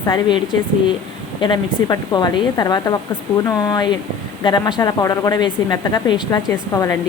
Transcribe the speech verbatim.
ఒకసారి వేడి చేసి ఇలా మిక్సీ పట్టుకోవాలి. తర్వాత ఒక స్పూను గరం మసాలా పౌడర్ కూడా వేసి మెత్తగా పేస్ట్లా చేసుకోవాలండి.